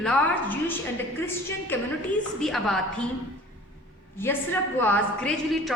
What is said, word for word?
large Jewish and Christian communities भी आबाद थीं। Yathrib was gradually